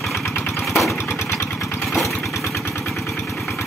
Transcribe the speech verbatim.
(no speech)